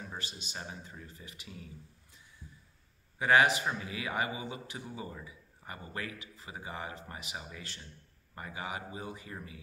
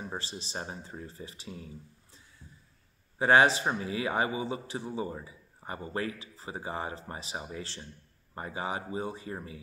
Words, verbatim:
verses seven through fifteen. But as for me, I will look to the Lord. I will wait for the God of my salvation. My God will hear me.